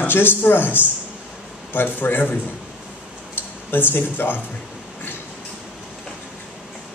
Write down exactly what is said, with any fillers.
Not just for us, but for everyone. Let's take up the offering.